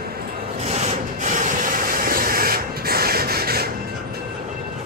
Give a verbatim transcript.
(no speech)